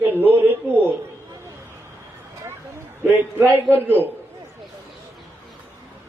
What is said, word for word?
કે નો રહેતું હોય તો એક ટ્રાય કરજો